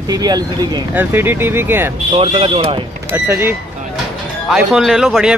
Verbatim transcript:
TV LCD के हैं। LCD TV के हैं, सौ रुपए का जोड़ा है। अच्छा जी, आईफोन ले लो, बढ़िया